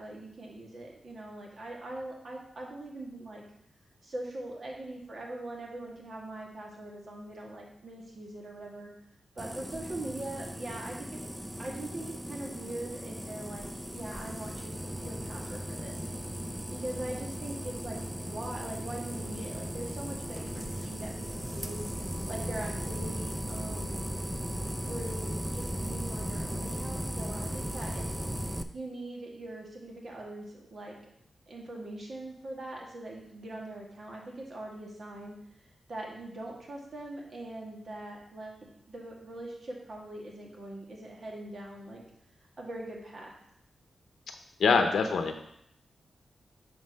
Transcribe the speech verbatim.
uh, you can't use it. You know, like I, I, I, I believe in like social equity for everyone. Everyone can have my password as long as they don't like misuse it or whatever. But for social media, yeah, I think it's, I do think it's kind of weird if they're like, yeah, I want you to use your password for this, because I just think it's like, why, like why do you need it? Like there's so much that you can see that people do, like their activity, um, through just being on your own account. So I think that if you need your significant other's like information for that so that you can get on their account, I think it's already a sign that you don't trust them and that like the relationship probably isn't going isn't heading down like a very good path. Yeah, definitely.